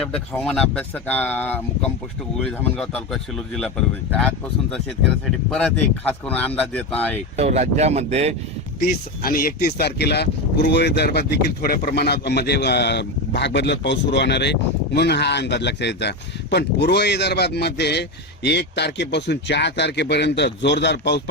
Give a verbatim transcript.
हवामान अभ्यासक मुक्काम पोस्ट गोळी धामणगाव तालुका शिरूर जिल्हा परभणी आजपासूनचा शेतकऱ्यांसाठी परत एक खास करून अंदाज देत आहे. राज्यामध्ये तीस आणि एकतीस तारखेला पूर्व विदर्भात देखील थोड्या प्रमाणात म्हणजे भाग बदलत पाऊस सुरू होणार आहे म्हणून हा अंदाज लक्षात येतो. पण पूर्व विदर्भात मध्ये एक तारखेपासून चार तारखेपर्यंत जोरदार पाऊस